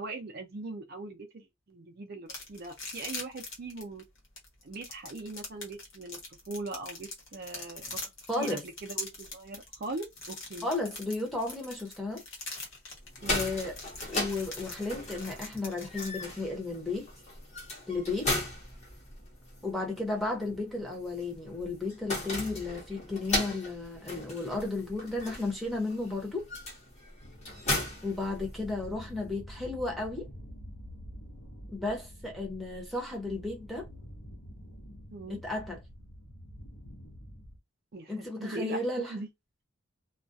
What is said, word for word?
القديم او البيت الجديد اللي رحتيه ده، في اي واحد فيهم بيت حقيقي مثلا، بيت من الطفولة او بيت آه، رحتيه قبل خالص كده وانت صغير خالص؟ اوكي. خالص بيوت عمري ما شفتها و... و... وحلمت ان احنا رايحين بنتنقل من بيت لبيت، وبعد كده بعد البيت الاولاني والبيت التاني اللي فيه الجنينه ال- ال- والارض البور ده، ان احنا مشينا منه برضو، وبعد كده رحنا بيت حلو قوي، بس ان صاحب البيت ده مم. اتقتل. يا انت ساتر، دي ايه متخيله الاحداث الح... دي؟